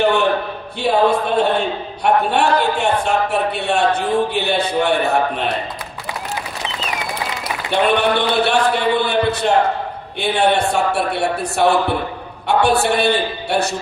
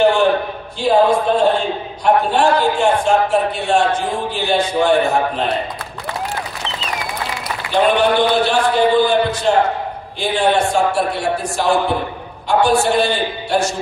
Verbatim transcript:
ही अवस्था झाली, हातनाक येत्या सात तारखेला जीव गेल्याशिवाय राहत नाही। त्यामुळे बांधवांना जास्त काही बोलण्यापेक्षा येणाऱ्या सात तारखेला ते सावध आपण सगळ्यांनी